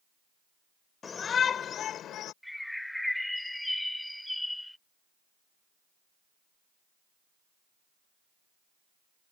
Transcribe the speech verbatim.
(no speech)